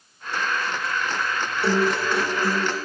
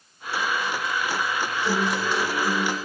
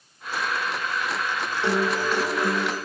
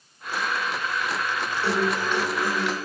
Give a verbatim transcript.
(no speech)